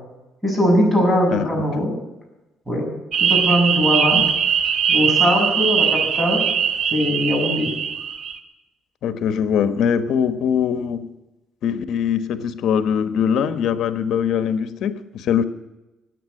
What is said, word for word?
Isso é o litoral do Cameroun. Oui. Tout au plan de Douala. Au centre, la capitale, c'est Yaoundé. Ok, je vois. Mais pour, pour et, et cette histoire de, de langue, il n'y a pas de barrière linguistique? C'est le